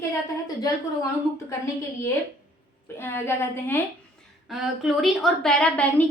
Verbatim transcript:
किया जाता है तो जल को रोगाणु मुक्त करने के लिए क्या कहते हैं क्लोरीन और पैराबैंगनी